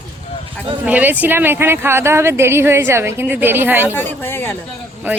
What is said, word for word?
ভেবেছিলাম এখানে খাওয়া দাওয়া হবে, দেরি হয়ে যাবে, কিন্তু দেরি হয়নি। ওই